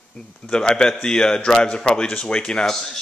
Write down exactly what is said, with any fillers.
the, I bet the uh, drives are probably just waking up.